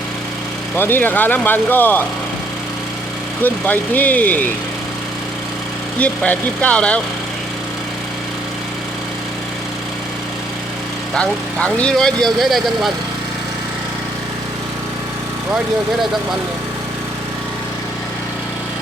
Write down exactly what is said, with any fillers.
ตอนนี้ราคาน้ำมันก็ขึ้นไปที่ยี่สิบแปด ยี่สิบเก้าแล้วถังถังนี้ร้อยเดียวใช้ได้ทั้งวันร้อยเดียวใช้ได้ทั้งวันเลย